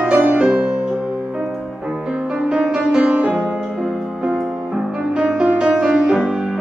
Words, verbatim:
(no speech)